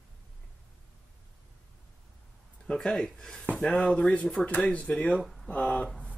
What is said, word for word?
Okay, now the reason for today's video, uh,